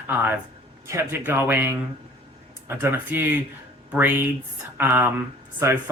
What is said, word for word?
I've kept it going. I've done a few breeds um, so far.